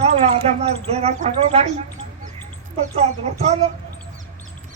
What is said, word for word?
Allah ada mas, dia nak tahu kali. Betul betul.